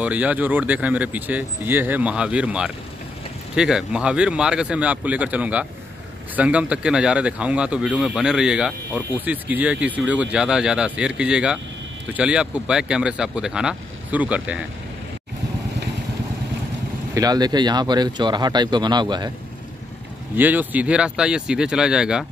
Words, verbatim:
और यह जो रोड देख रहे हैं मेरे पीछे, ये है महावीर मार्ग। ठीक है, महावीर मार्ग से मैं आपको लेकर चलूँगा, संगम तक के नज़ारे दिखाऊंगा। तो वीडियो में बने रहिएगा और कोशिश कीजिए कि इस वीडियो को ज़्यादा से ज़्यादा शेयर कीजिएगा। तो चलिए आपको बैक कैमरे से आपको दिखाना शुरू करते हैं। फिलहाल देखिए यहाँ पर एक चौराहा टाइप का बना हुआ है। ये जो सीधे रास्ता, ये सीधे चला जाएगा